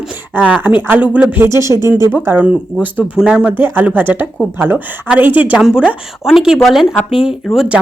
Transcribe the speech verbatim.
আমি আলুগুলো ভেজে সেদিন দেব, কারণ গোস্ত ভুনার মধ্যে আলু ভাজাটা খুব ভালো। আর এই যে জাম্বুরা, অনেকেই বলেন আপনি রোজ